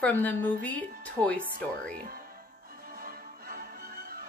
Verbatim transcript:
from the movie Toy Story.